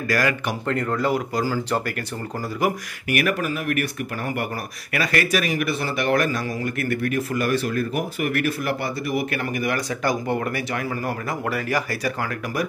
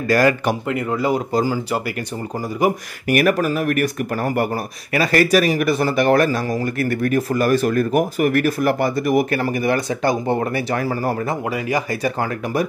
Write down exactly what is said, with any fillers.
Direct company ரோலில் ஒரு permanent job vacancy உங்களுக்கு கொண்டு வந்திருக்கும். நீங்கள் என்ன பண்ணணும்னா வீடியோ ஸ்கிப் பண்ணாமல் பார்க்கணும். ஏன்னா ஹெச்ஆர் எங்ககிட்ட சொன்ன தகவலை நாங்கள் உங்களுக்கு இந்த வீடியோ ஃபுல்லாகவே சொல்லியிருக்கோம். ஸோ வீடியோ ஃபுல்லாக பார்த்துட்டு ஓகே நமக்கு இந்த வேலை செட் ஆகும், உடனே ஜாயின் பண்ணணும் அப்படின்னா உடனடியாக ஹெச்ஆர் கான்டாக்ட் நம்பர்